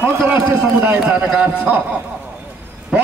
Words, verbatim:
अन्तर्राष्ट्रिय समुदाय जानकार छ।